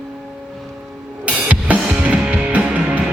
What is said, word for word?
(no speech)